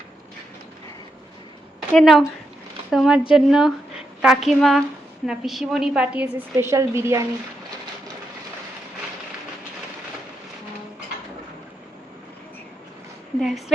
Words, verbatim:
এ নাও তোমার জন্য কাকিমা না পিসিমণি পাঠিয়েছে স্পেশাল বিরিয়ানি। দেখ